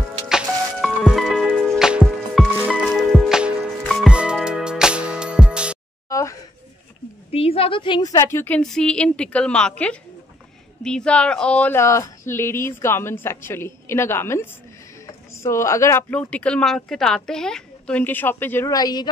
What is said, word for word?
Uh, these are the things that you can see in Tikal market. These are all uh, ladies garments actually, inner garments. So अगर आप लोग tackle market आते हैं तो इनके shop पे जरूर आइएगा.